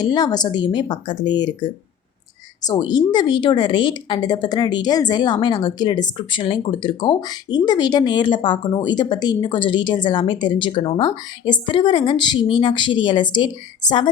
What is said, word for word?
எல்லா வசதியுமே பக்கத்துலேயே இருக்குது. ஸோ இந்த வீட்டோட ரேட் அண்ட் இதை பற்றின டீட்டெயில்ஸ் எல்லாமே நாங்கள் கீழே டிஸ்கிரிப்ஷன்லையும் கொடுத்துருக்கோம். இந்த வீட்டை நேரில் பார்க்கணும், இதை பற்றி இன்னும் கொஞ்சம் டீட்டெயில்ஸ் எல்லாமே தெரிஞ்சுக்கணுன்னா S Thiruvarangan Sri Meenakshi real estate seven